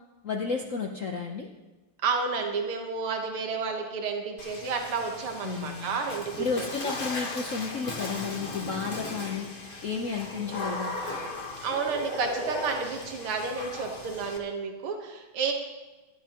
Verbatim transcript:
వదిలేసుకొని వచ్చారా అండి? అవునండి. మేము అది వేరే వాళ్ళకి రెంట్ ఇచ్చేసి అట్లా వచ్చామనమాట. రెంట్‌కి మీరు ఇచ్చేసి. వస్తున్నప్పుడు మీకు సొంతిల్లు కదా! మరి మీకు బాధ కానీ ఏమీ అనిపించలేదా? అవునండి. ఖచ్చితంగా అనిపిచ్చింది. అదే నేను చెప్తున్నాను నేను మీకు. ఏ